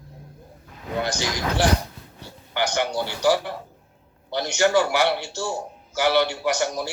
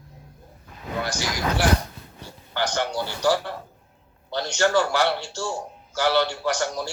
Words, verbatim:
Masih inilah pasang monitor. Manusia normal itu kalau dipasang monitor